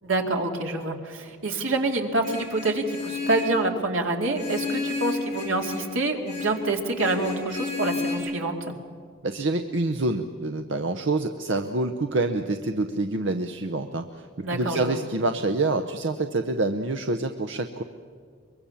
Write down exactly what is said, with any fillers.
D'accord, OK, je vois. Et si jamais il y a une partie du potager qui pousse pas bien la première année, est-ce que tu penses qu'il vaut mieux insister ou bien tester carrément autre chose pour la saison suivante? Bah, si jamais une zone ne donne pas grand-chose, ça vaut le coup quand même de tester d'autres légumes l'année suivante, hein. Le fait D'accord, je d'observer vois. ce qui marche ailleurs, tu sais, en fait, ça t'aide à mieux choisir pour chaque